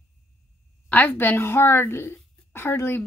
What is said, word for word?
I've been hard, hardly